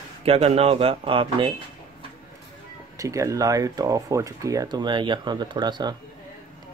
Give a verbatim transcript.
क्या करना होगा आपने, ठीक है, लाइट ऑफ हो चुकी है तो मैं यहाँ पे थोड़ा सा